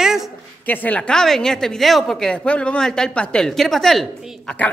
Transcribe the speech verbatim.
es que se la acabe en este video porque después le vamos a saltar el pastel. ¿Quiere pastel? Sí. Acabe.